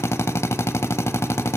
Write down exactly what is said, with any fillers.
(no speech)